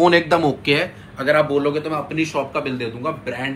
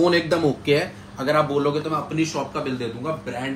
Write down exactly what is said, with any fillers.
Phone एकदम okay है। अगर आप बोलोगे तो मैं अपनी शॉप का बिल दे दूंगा, ब्रांड